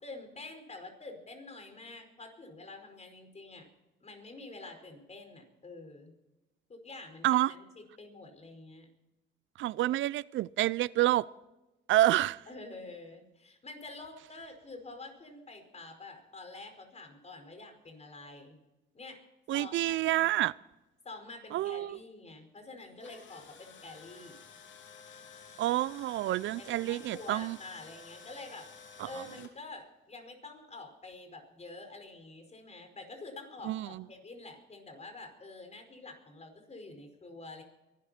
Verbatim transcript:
ตื่นเต้นแต่ว่าตื่นเต้นน้อยมากเพราะถึงเวลาทำงานจริงๆอ่ะมันไม่มีเวลาตื่นเต้นอ่ะเออทุกอย่างมันอ๋อกระชั้นชิดไปหมดอะไรเงี้ยของอ้วนไม่ได้เรียกตื่นเต้นเรียกโลกเออ เออมันจะโลกเตอร์คือเพราะว่าขึ้นไปปั๊บอะตอนแรกเขาถามก่อนว่าอยากเป็นอะไรเนี่ยสองอุ้ยดีมาอ่ะสองมาเป็นโอ้แกลลี่ไงเพราะฉะนั้นก็เลยขอเขาเป็นแกลลี่ โอ้โหเรื่องแกลลี่ไม่ต้องน่ากลัวเนี่ยต้องค่ะอะไรเงี้ยก็เลยแบบเออมันก็ยังไม่ต้องออกไปแบบเยอะอะไรอย่างงี้ใช่ไหมแต่ก็คือต้องอออืมกของเควินแหละเพียงแต่ว่าแบบเออหน้าที่หลักของเราก็คืออยู่ในครัวเลย